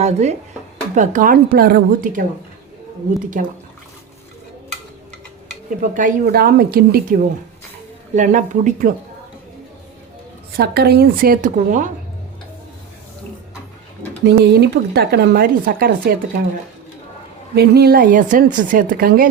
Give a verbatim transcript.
அது இப்போ கார்ன்ஃப்ளவரை ஊற்றிக்கலாம் ஊற்றிக்கலாம் இப்போ கை விடாமல் கிண்டிக்குவோம், இல்லைன்னா பிடிக்கும். சர்க்கரையும் சேர்த்துக்குவோம். நீங்கள் இனிப்புக்கு தக்கன மாதிரி சர்க்கரை சேர்த்துக்கங்க, வெண்ணிலா எசன்ஸ் சேர்த்துக்கங்க.